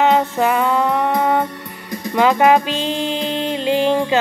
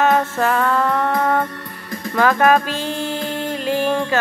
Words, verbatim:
sa makapiling ka.